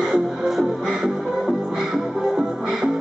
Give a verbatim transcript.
(no speech)